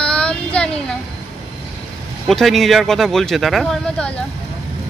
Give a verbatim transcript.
জানি না কোথায় নিয়ে যাওয়ার কথা বলছে তারা। ধর্মতলা।